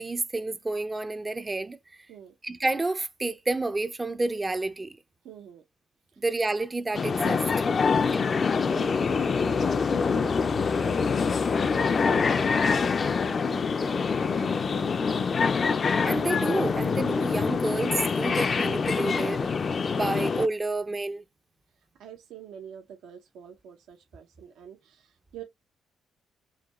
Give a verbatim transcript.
these things going on in their head, Hmm. it kind of take them away from the reality, Hmm. the reality that exists in and they do, and they do. Young girls do get manipulated by older men. I have seen many of the girls fall for such person, and you